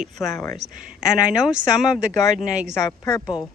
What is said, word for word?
flowers. And I know some of the garden eggs are purple